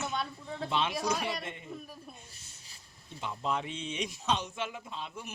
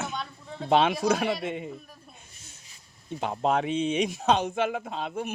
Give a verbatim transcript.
বান পুরানো দে বাবারি এই মাউসালটা তো আজব